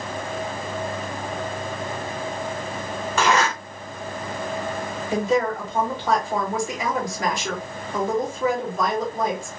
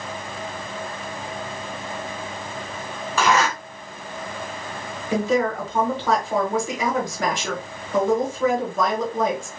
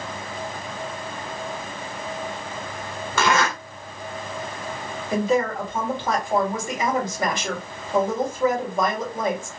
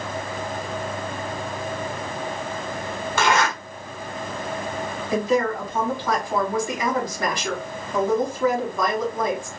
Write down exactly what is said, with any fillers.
And there, upon the platform, was the Atom Smasher, a little thread of violet lights